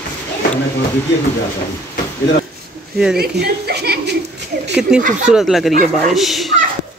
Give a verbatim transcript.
ये देखिए कितनी खूबसूरत लग रही है बारिश।